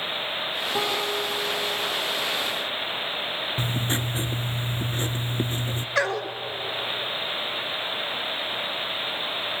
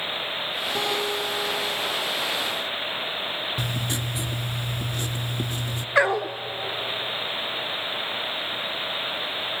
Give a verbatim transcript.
(no speech)